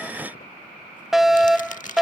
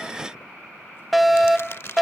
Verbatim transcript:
(no speech)